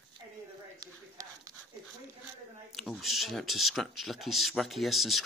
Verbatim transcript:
Oh, shout to Scratch, Lucky, Scracky S and Scratch.